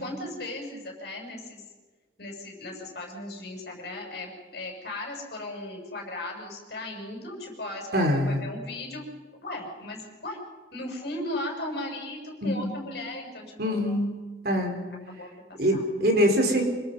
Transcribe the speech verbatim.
Quantas vezes até nesses nesse nessas páginas de Instagram, eh eh, caras foram flagrados traindo, tipo, a esposa foi ver um vídeo, ué, mas ué, no fundo lá tá o marido com outra Uhum. mulher, então tipo, não Uhum. É. acabou por E passar. e nesse assim